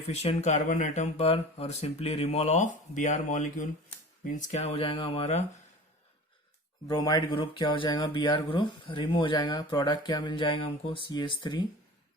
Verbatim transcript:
Efficient carbon atom पर और simply removal of B R molecule means क्या हो जाएगा हमारा ब्रोमाइड ग्रुप क्या हो जाएगा बी आर ग्रुप रिमूव हो जाएगा। प्रोडक्ट क्या मिल जाएगा हमको सी एच थ्री